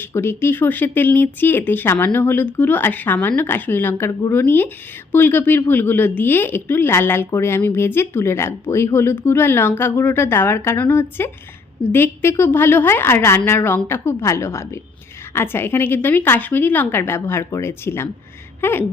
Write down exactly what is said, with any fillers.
করে একটি সর্ষের তেল নিচ্ছি, এতে সামান্য হলুদ গুঁড়ো আর সামান্য কাশ্মীরি লঙ্কার গুঁড়ো নিয়ে ফুলকপির ফুলগুলো দিয়ে একটু লাল লাল করে আমি ভেজে তুলে রাখবো। এই হলুদ গুঁড়ো আর লঙ্কা গুঁড়োটা দেওয়ার কারণ হচ্ছে দেখতে খুব ভালো হয় আর রান্নার রঙটা খুব ভালো হবে। আচ্ছা, এখানে কিন্তু আমি কাশ্মীরি লঙ্কার ব্যবহার করেছিলাম। হ্যাঁ,